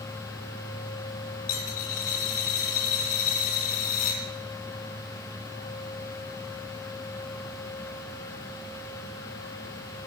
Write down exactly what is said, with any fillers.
(no speech)